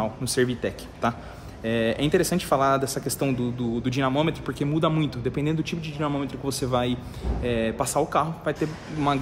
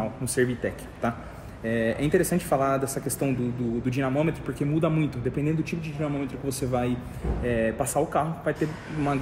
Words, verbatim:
no Servitec, tá? É interessante falar dessa questão do, do, do dinamômetro, porque muda muito. Dependendo do tipo de dinamômetro que você vai é, passar o carro, vai ter uma